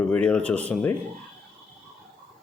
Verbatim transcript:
వీడియోలో చూస్తుంది.